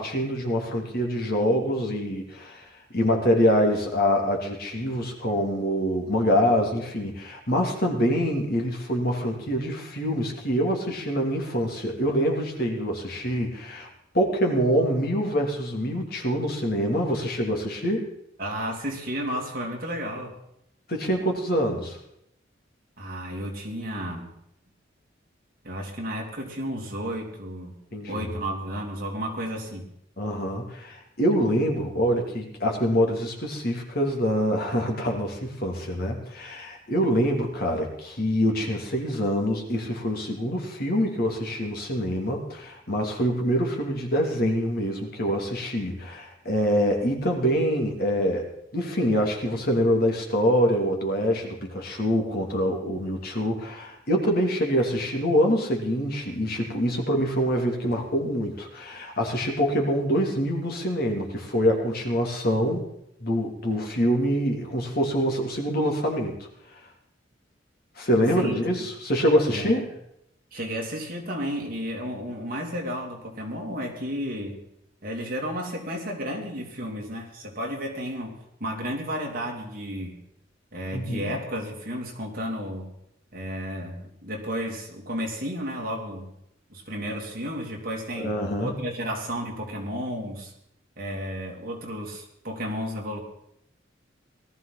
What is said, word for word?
partindo de uma franquia de jogos e, e materiais aditivos como mangás, enfim. Mas também ele foi uma franquia de filmes que eu assisti na minha infância. Eu lembro de ter ido assistir Pokémon Mew versus Mewtwo no cinema. Você chegou a assistir? Ah, assisti, nossa, foi muito legal. Você tinha quantos anos? Ah, eu tinha. Eu acho que na época eu tinha uns oito, oito, Entendi. nove anos, alguma coisa assim. Aham. Eu lembro, olha que as memórias específicas da, da nossa infância, né? Eu lembro, cara, que eu tinha seis anos. Esse foi o segundo filme que eu assisti no cinema, mas foi o primeiro filme de desenho mesmo que eu assisti. É, e também, é, enfim, acho que você lembra da história, o do Ash, do Pikachu contra o Mewtwo. Eu também cheguei a assistir no ano seguinte, e tipo, isso pra mim foi um evento que marcou muito. Assisti Pokémon dois mil no cinema, que foi a continuação do, do filme, como se fosse o, lança- o segundo lançamento. Você lembra Sim, disso? Você chegou a assistir? é, cheguei a assistir também. E o, o mais legal do Pokémon é que ele gerou uma sequência grande de filmes, né? Você pode ver, tem um- uma grande variedade de, é, de Uhum. épocas de filmes, contando é, depois o comecinho, né? Logo os primeiros filmes, depois tem Aham. outra geração de Pokémons, é, outros Pokémons